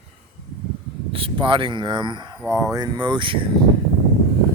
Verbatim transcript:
spotting them while in motion.